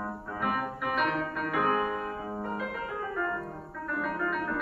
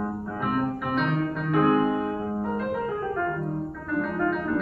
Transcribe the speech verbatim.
(no speech)